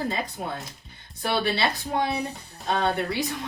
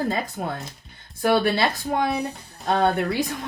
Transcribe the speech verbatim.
The next one. So the next one, uh, the reason why